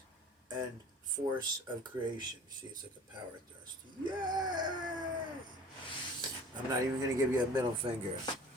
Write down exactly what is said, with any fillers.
and force of creation. See, it's like a power thrust. Yay! I'm not even going to give you a middle finger.